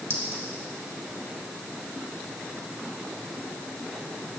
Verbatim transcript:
(no speech)